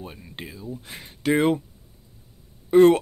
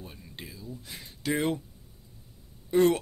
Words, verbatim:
wouldn't do. Do. Ooh.